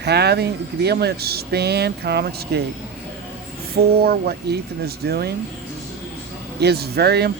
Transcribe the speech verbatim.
having to be able to expand Comicsgate for what Ethan is doing is very important.